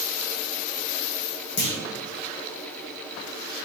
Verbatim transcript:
(no speech)